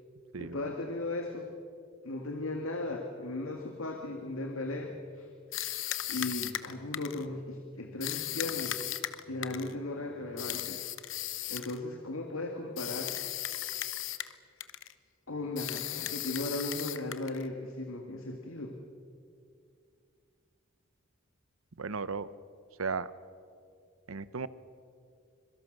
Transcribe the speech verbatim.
Mi Sì. padre ha tenido eso, no tenía nada, tremendo Ansu un Dembélé y algún otro, es tres izquierdos y realmente no eran relevantes. Entonces, ¿cómo puedes comparar con la calidad que tiene ahora mismo el Real Madrid? Es decir, no tiene sentido. Bueno, bro, o sea, en estos